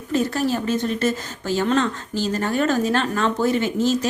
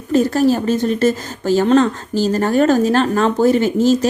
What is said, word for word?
இப்படி இருக்காங்க அப்படின்னு சொல்லிட்டு, இப்போ யமுனா நீ இந்த நகையோடு வந்தீங்கன்னா நான் போயிடுவேன், நீ